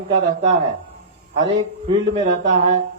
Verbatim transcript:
का रहता है, हर एक फील्ड में रहता है।